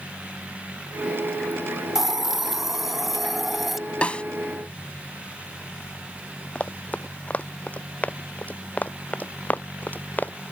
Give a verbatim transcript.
(no speech)